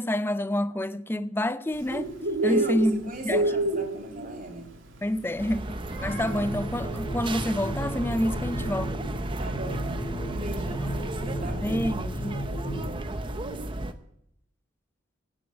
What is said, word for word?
pensar em mais alguma coisa, porque vai que, né? Eu Não, você esteja conheceu ela, você sabe como é que ela é, né? Pois é. Mas tá bom, então quando, quando você voltar, você me avisa que a gente volta. Tá bom. Um beijão pra você, tá? Beijo.